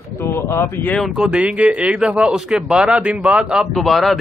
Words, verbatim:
तो आप ये उनको देंगे एक दफ़ा, उसके बारह दिन बाद आप दोबारा